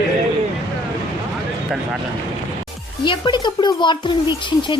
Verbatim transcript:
ఎప్పటికప్పుడు వార్తలను వీక్షించే